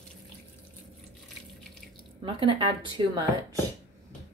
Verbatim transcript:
I'm not going to add too much.